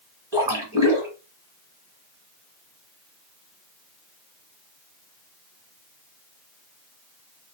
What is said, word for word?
(no speech)